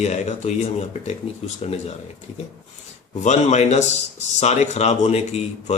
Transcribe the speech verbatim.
ये आएगा, तो ये हम यहाँ पे टेक्निक यूज करने जा रहे हैं। ठीक है, वन माइनस सारे खराब होने की